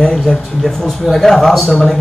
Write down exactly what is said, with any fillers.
Já, já fomos primeiro a gravar o samba, né?